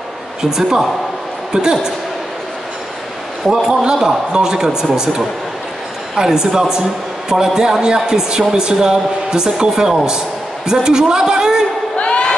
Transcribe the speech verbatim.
Je ne sais pas. Peut-être. On va prendre là-bas. Non, je déconne, c'est bon, c'est toi. Allez, c'est parti pour la dernière question, messieurs, dames, de cette conférence. Vous êtes toujours là, Paris ?